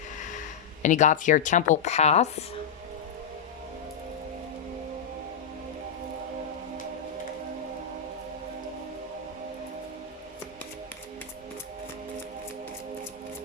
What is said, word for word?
And you got your Temple Pass.